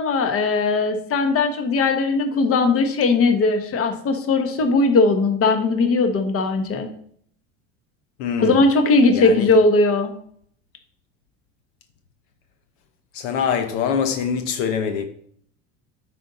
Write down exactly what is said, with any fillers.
Ama e, senden çok diğerlerinin kullandığı şey nedir? Aslında sorusu buydu onun. Ben bunu biliyordum daha önce. O zaman Hmm. çok ilgi çekici Yani oluyor. sana ait olan ama senin hiç söylemediğin.